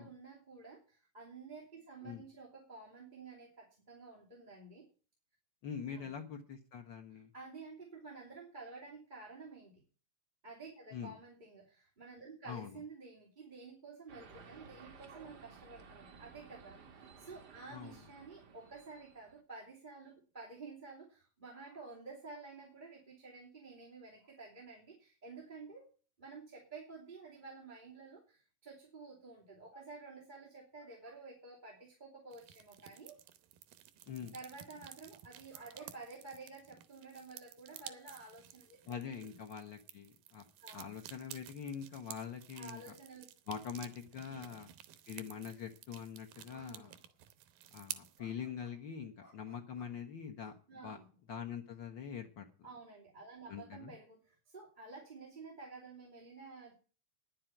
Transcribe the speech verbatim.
ఉన్నా కూడా అందరికి హ్మ్. సంబంధించిన ఒక కామన్ థింగ్ అనేది ఖచ్చితంగా ఉంటుందండి. హ్మ్. మీరెలా ఆహ్, గుర్తిస్తారు దాన్ని? అది అంటే ఇప్పుడు మనందరం కలవడానికి కారణం ఏంటి? అదే కదా హ్మ్. Common thing. మనందరం అవును. కలిసింది దేనికి? దేనికోసం వెళ్తున్నాం? దేనికోసం మనం కష్టపడుతున్నాం? అదే కదా! సో, ఆ అవును. విషయాన్ని ఒకసారి కాదు పది సార్లు, పదిహేను సార్లు మహా అంటే వంద సార్లయినా కూడా రిపీట్ చేయడానికి నేనేమి వెనక్కి తగ్గనండి. ఎందుకంటే మనం చెప్పే కొద్దీ అది వాళ్ళ మైండ్‌లలో చొచ్చుకుపోతూ ఉంటది. ఒకసారి, రెండు సార్లు చెప్తే అదెవరు ఎక్కువ పట్టించుకోకపోవచ్చేమో కానీ హ్మ్. తర్వాత మాత్రం అది అదే పదే పదేగా చెప్తూ ఉండడం వల్ల కూడా వాళ్ళలో ఆలోచన అదే అంటే ఇంక వాళ్ళకి ఆహ్, ఆ! ఆలోచన పెరిగి ఇంకా వాళ్ళకి ఇంకా ఆలోచనలు ఆటోమేటిక్‌గా ఇది మన జట్టు అన్నట్టుగా అవును. ఆహ్, ఫీలింగ్ కలిగి ఇంకా నమ్మకం అనేది దా బ ఆ! దానంతట అదే ఏర్పడుతుంది. అవునండి. అలా నమ్మకం అంతేనా? పెరుగు సో, అలా చిన్న చిన్న తగాదాలు మేమెళ్ళిన